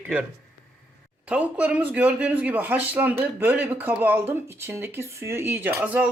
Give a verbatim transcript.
ekliyorum. Tavuklarımız gördüğünüz gibi haşlandı. Böyle bir kaba aldım. İçindeki suyu iyice azaldı.